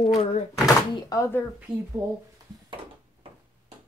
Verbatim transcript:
or the other people